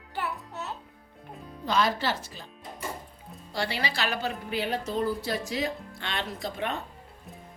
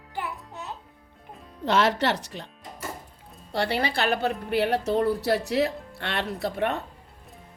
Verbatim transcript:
அரைட்டு அரைச்சிக்கலாம். பார்த்திங்கன்னா கடலைப்பருப்பு இப்படி எல்லாம் தோல் உரிச்சாச்சு. ஆறுனதுக்கப்புறம்